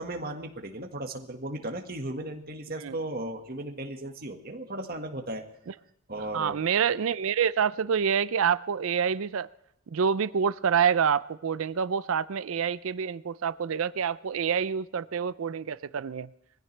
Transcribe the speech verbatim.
हमें माननी पड़ेगी ना थोड़ा सा, वो भी तो ना कि ह्यूमन इंटेलिजेंस हम्म। तो ह्यूमन इंटेलिजेंस ही होती है, वो थोड़ा सा अलग होता है। और हाँ, मेरा नहीं, मेरे हिसाब से तो ये है कि आपको एआई भी सा- जो भी कोर्स कराएगा आपको कोडिंग का, वो साथ में एआई के भी इनपुट्स आपको देगा कि आपको एआई यूज करते हुए कोडिंग कैसे करनी है।